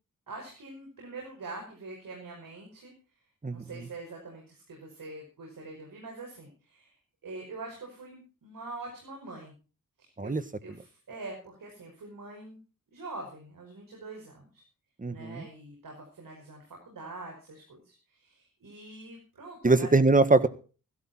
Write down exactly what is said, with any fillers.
Acho que em primeiro lugar que veio aqui à minha mente, não sei se Uhum. é exatamente isso que você gostaria de ouvir, mas assim, eh, eu acho que eu fui uma ótima mãe. Eu Olha fu só que eu ba fu é, porque assim, eu fui mãe jovem, aos vinte e dois anos, Uhum. né, e estava finalizando faculdade, essas coisas. E E pronto, você era terminou a facu